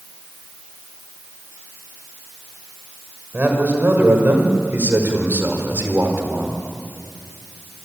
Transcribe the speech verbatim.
That was another of them, he said to himself as he walked along.